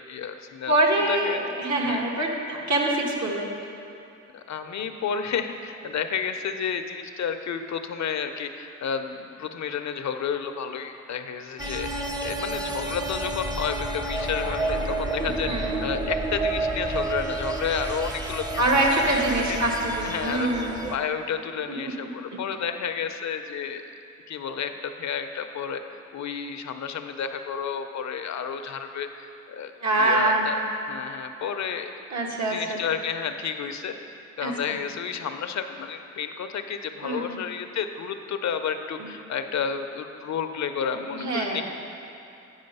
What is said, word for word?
Yes না পরে থাকে হ্যাঁ, হ্যাঁ, হুম। এবার কেন ফিক্স করলেন? আমি পরে দেখা গেছে যে এই জিনিসটা আরকি ওই প্রথম এ আরকি আ প্রথম এ এটা নিয়ে ঝগড়া হইল ভালোই। দেখা গেছে যে এ মানে ঝগড়া তো যখন হয় একটা বিচারের ব্যাপারে তখন দেখা যায় হুম। আ একটা জিনিস নিয়ে ঝগড়া হয় না। ঝগড়া হয় আরো অনেকগুলো আরো বিষয় নিয়ে একটা জিনিস যে আসতে হ্যাঁ, আর হুম। পায়ে ওইটা তুলে নিয়ে এসে পড়ে। পরে দেখা গেছে যে কি বলে একটা থেকে আরেকটা পরে ওই সামনাসামনি দেখা করো পরে আরো ঝাড়বে আ ইয়া তা আ হ্যাঁ, হ্যাঁ, পরে আচ্ছা, আচ্ছা। জিনিসটা আরকি হ্যাঁ, ঠিক হইছে। কারণ আচ্ছা। দেখা গেছে ওই সামনাসামনি মানে মেইন কথা কি যে হুম। ভালোবাসার ইয়েতে দূরত্বটা আবার একটু একটা রোল প্লে করে আমি মনে করি হ্যাঁ। নি